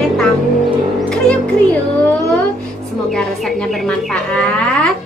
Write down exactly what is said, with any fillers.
tahu kriuk-kriuk. Semoga resepnya bermanfaat.